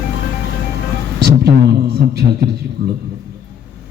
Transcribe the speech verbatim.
സംഭവമാണ് സാക്ഷാത്കരിച്ചിട്ടുള്ളത്.